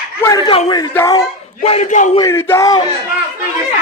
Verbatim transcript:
Way to go, Winnie, dog. Way to go, Winnie, dog.